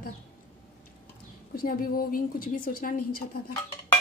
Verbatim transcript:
था। कुछ नहीं, अभी वो विंग कुछ भी सोचना नहीं चाहता था।